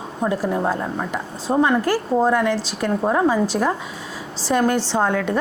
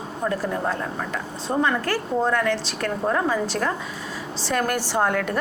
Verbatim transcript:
ఉడకనివ్వాలన్నమాట. So మనకి కూర అనేది చికెన్ కూర మంచిగా సెమీ సాలిడ్గా